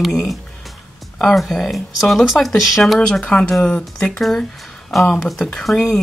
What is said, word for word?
me. Okay, so it looks like the shimmers are kind of thicker, um, but the cream